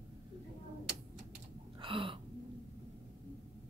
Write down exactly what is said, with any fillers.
(no speech)